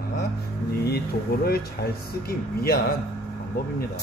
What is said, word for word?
이 도구를 잘 쓰기 위한 방법입니다.